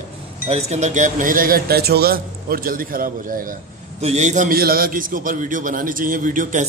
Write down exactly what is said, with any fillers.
और इसके अंदर गैप नहीं रहेगा, टच होगा और जल्दी ख़राब हो जाएगा। तो यही था, मुझे लगा कि इसके ऊपर वीडियो बनानी चाहिए। वीडियो कैसे